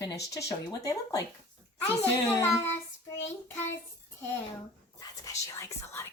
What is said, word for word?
finished to show you what they look like. See you soon. I like a lot of spring colors too. That's because she likes a lot of